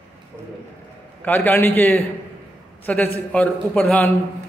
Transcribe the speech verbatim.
कार्यकारिणी के सदस्य और उप प्रधान